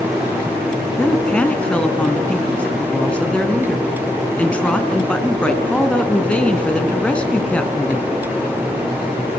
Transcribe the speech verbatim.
Then a panic fell upon the Pinkies at the loss of their leader, and Trot and Button-Bright called out in vain for them to rescue Captain Dick.